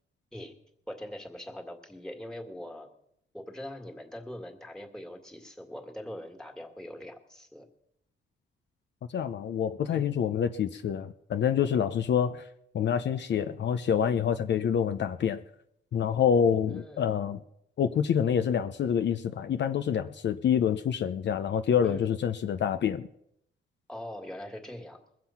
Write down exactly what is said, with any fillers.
诶，我真的什么时候能毕业？因为我我不知道你们的论文答辩会有几次，我们的论文答辩会有两次。哦，这样吗？我不太清楚我们的几次，反正就是老师说我们要先写，然后写完以后才可以去论文答辩，然后嗯呃，我估计可能也是两次这个意思吧，一般都是两次，第一轮初审一下，然后第二轮就是嗯，正式的答辩。哦，原来是这样。